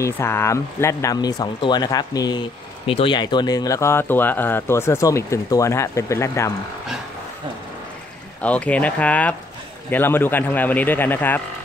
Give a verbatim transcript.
มีสามแรดดำมีสองตัวนะครับมีมีตัวใหญ่ตัวหนึ่งแล้วก็ตัวเอ่อตัวเสื้อส้มอีกหนึ่งตัวนะฮะเป็นเป็นแรดดำโอเคนะครับเดี๋ยวเรามาดูการทำงานวันนี้ด้วยกันนะครับ